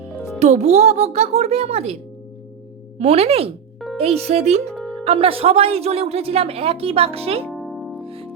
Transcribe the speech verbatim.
তবুও অবজ্ঞা করবে আমাদের? মনে নেই এই সেদিন আমরা সবাই জ্বলে উঠেছিলাম একই বাক্সে?